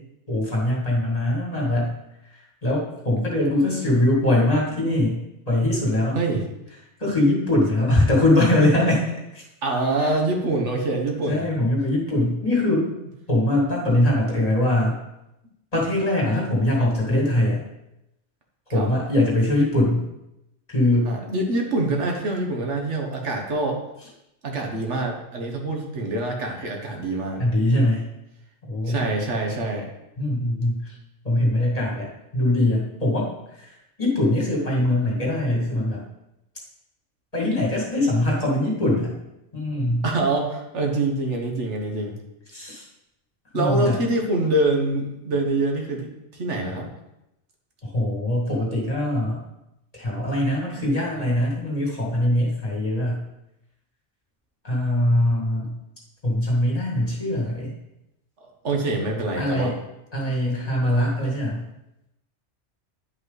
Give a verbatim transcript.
โอ้โฮ ฝันอยากไปมานานมากแล้ว แล้วผมก็เดิน Google Street View บ่อยมากที่นี่ บ่อยที่สุดแล้ว เฮ้ย ก็คือญี่ปุ่นครับ แต่คุณไปมาแล้วไง อา ญี่ปุ่น โอเค ญี่ปุใ่ชน ่ ผมอยากไปญี่ปุ่น นี่คือผมอะตั้งปณิธานกับตัวเองไว้ว่า ประเทศแรกอะ ถ้าผมอยากออกจากประเทศไทยอะ ผครับ มอะอยากจะไปเที่ยวญี่ปุ่น คือ อา ญี่ ญี่ปุ่นก็น่าเที่ยว ญี่ปุ่นก็น่าเที่ยว อากาศก็ อากาศดีมาก อันนี้ถ้าพูดถึงเรื่องอากาศ คืออากาศดีมาก อันนี้ใช่ไหม? โอ้ ใช่ ๆ ๆ อืม ๆ ๆ ผมเห็นบรรยากาศเนี่ยดูดีอะ ผมว่าญี่ปุ่นนี่คือไปเมืองไหนก็ได้ คือมันแบบ ไปที่ไหนก็ได้สัมผัสความเป็นญี่ปุ่นอะ อืม อ๋อ เออ จริง ๆ อันนี้จริง อันนี้จริง แล้ว แล้วทนอกจาก ี่ที่คุณเดิน เดินเยอะ ๆ นี่คือที่ ที่ไหนอะครับ? โอ้โฮ ปกติก็แถวอะไรนะ มันคือย่านอะไรนะ ที่มันมีของอนิเมะขายเยอะอะ อ่า ผมจำไม่ได้มันชื่ออะไร โอเค ไม่เป็นไร อะไแตร ่ว่า อะไร ฮาบาระ อะไรสักอย่าง